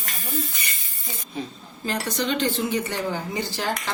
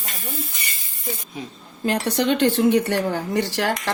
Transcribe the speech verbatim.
भाजून मी आता सगळं ठेचून घेतलंय बघा. मिरच्या